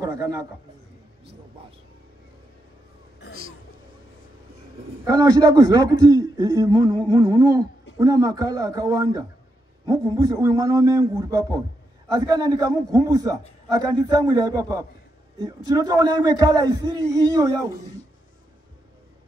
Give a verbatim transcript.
Kanaka. Kana uchida kuziva kuti munhu munhu uno una makala akawanda. Mugumbuse uyu mwana wamengu uri papo. Asi kana ndikamugumbusa akanditsamwira ipapo. Tinotoona imwe kala isiri iyo yauri.